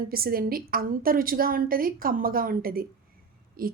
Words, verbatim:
అనిపిస్తుందండి. అంత రుచిగా ఉంటుంది, కమ్మగా ఉంటుంది. ఈ